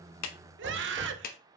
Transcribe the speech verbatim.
(no speech)